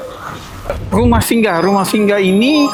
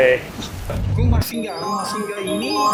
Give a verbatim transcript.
Rumah singgah, rumah singgah ini